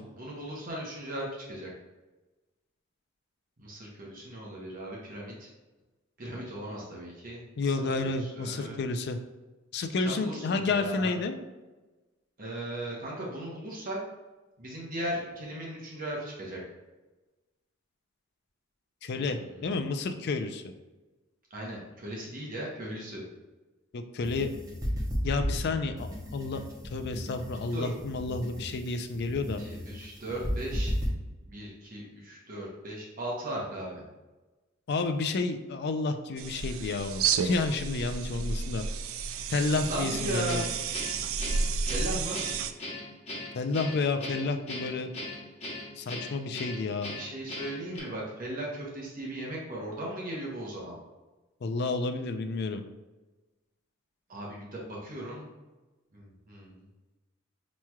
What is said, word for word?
Bunu bulursan üçüncü harfi çıkacak. Mısır köylüsü ne olabilir abi? Piramit. Piramit olamaz tabii ki. Yok hayır, Mısır köylüsü. Mısır köylüsünün hangi harfi neydi? Ee, kanka bunu bulursak bizim diğer kelimenin üçüncü harfi çıkacak. Köle değil mi? Mısır köylüsü. Aynen. Kölesi değil ya, köylüsü. Yok köle. Ya bir saniye. Allah tövbe estağfurullah. Allah'ım Allah'lı bir şey diyesim geliyor da. iki, üç, dört, beş. bir, iki, üç, dört, beş, altı harfli abi. Abi bir şey Allah gibi bir şeydi ya. Sen. Yani şimdi yanlış olmasın da. Tellah diyesim geliyor. Tellah mı? Fellah veya fellah gibi böyle saçma bir şeydi ya. Bir şey söyleyeyim mi bak? Fellah köftesi diye bir yemek var. Oradan mı geliyor bu o zaman? Vallahi olabilir, bilmiyorum. Abi bir de bakıyorum.